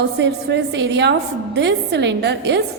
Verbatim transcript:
surface area of this cylinder is